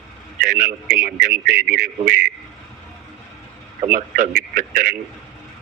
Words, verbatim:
channel के माध्यम से जुड़े हुए समस्त विप्रचरण